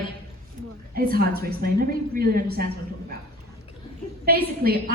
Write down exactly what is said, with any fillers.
It's hard to explain. Nobody really understands what I'm talking about. Basically,